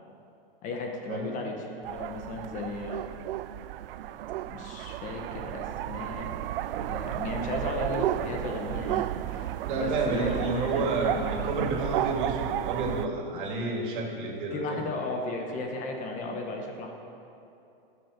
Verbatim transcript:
اي حاجه تبقى موجوده على اليوتيوب يعني مثلا زي مش فاكر اسماء يعني مش عايز اقول عليه حاجات غريبه. لا فاهم اللي هو الكفر بتاعه ابيض واسود، ابيض عليه شكل في كده. واحده اه في فيها في حاجه كان عليها ابيض وعليه شكل احمر.